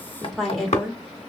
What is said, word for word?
Bye everyone.